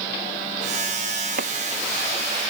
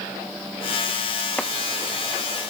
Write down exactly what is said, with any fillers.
(no speech)